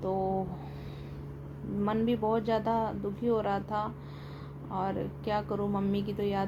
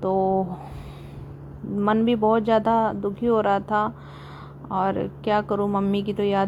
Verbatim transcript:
तो मन भी बहुत ज़्यादा दुखी हो रहा था। और क्या करूँ, मम्मी की तो याद